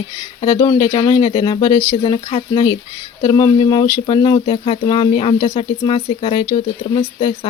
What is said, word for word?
आता दोंड्याच्या महिन्यात आहे ना बरेचसे जण खात नाहीत, तर मम्मी मावशी पण नव्हत्या खात, मग आम्ही आमच्यासाठीच मासे करायचे होते, तर मस्त असा